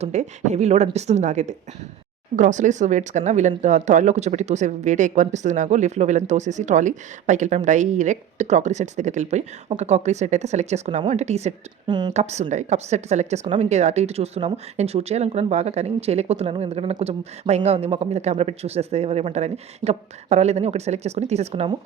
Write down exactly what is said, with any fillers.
చూస్తుంటే heavy load అనిపిస్తుంది నాకైతే. గ్రాసరీస్ వెయిట్స్ కన్నా వీళ్ళని ట్రాలీలో కూర్చోబెట్టి తోసే వెయిట్ ఎక్కువ అనిపిస్తుంది నాకు. లిఫ్ట్లో వీళ్ళని తోసేసి ట్రాలీ పైకి వెళ్ళిపోయాం. డైరెక్ట్ క్రాకరీ సెట్స్ దగ్గరికి వెళ్ళిపోయి ఒక క్రాకరీ సెట్ అయితే సెలెక్ట్ చేసుకున్నాము. అంటే టీ సెట్ కప్స్ ఉన్నాయి, కప్స్ సెట్ సెలెక్ట్ చేసుకున్నాము. ఇంకా అటు ఇటు చూస్తున్నాము. నేను షూట్ చేయాలనుకున్నాను బాగా, కానీ చేయలేకపోతున్నాను ఎందుకంటే నాకు కొంచెం భయంగా ఉంది ముఖం మీద కెమెరా పెట్టి చూసేస్తే ఎవరేమంటారని. ఇంకా పర్వాలేదని ఒకటి సెలెక్ట్ చేసుకుని తీసేసుకున్నాము.